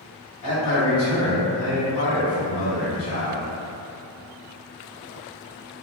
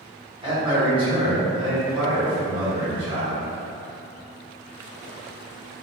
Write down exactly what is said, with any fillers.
At my return, I inquired for mother and child.